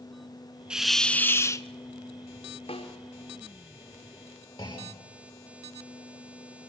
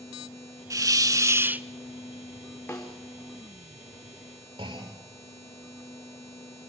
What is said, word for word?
(no speech)